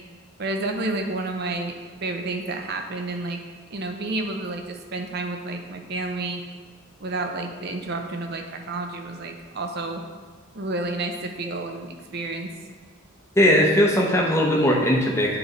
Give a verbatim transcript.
but it's definitely like one of my favorite things that happened. And like, you know, being able to like just spend time with like my family without like the interruption of like technology was like also really nice to feel and experience. Yeah, it feels sometimes a little bit more intimate